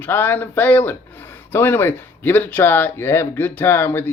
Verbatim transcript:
trying and failing. So anyway, give it a try. You have a good time with it.